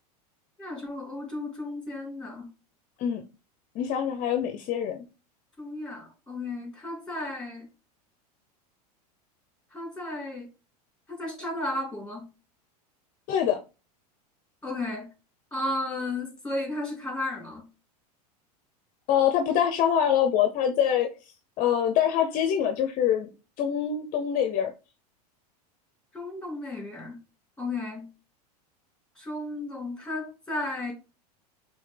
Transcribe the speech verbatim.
亚洲和欧洲中间的嗯，你想想还有哪些人？中亚，OK，他在他在他在沙特阿拉伯吗对的，？OK，嗯，所以他是卡塔尔吗？呃，他不在沙特阿拉伯，他在呃，但是他接近了，就是中东那边儿。中东那边儿，OK，中东他在